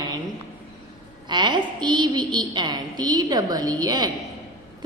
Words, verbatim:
S E V E N, T E E N.